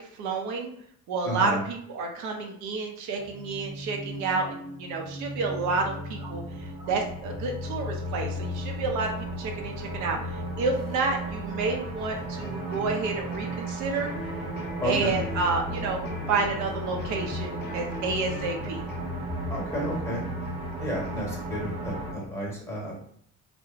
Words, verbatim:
flowing. Well, a lot of Uh-huh. people are coming in, checking in, checking out, and you know, should be a lot of people. That's a good tourist place. So you should be a lot of people checking in, checking out. If not, you may want to go ahead and reconsider and Okay. uh, you know, find another location as ASAP. Okay, okay. Yeah, that's good a- advice. Uh,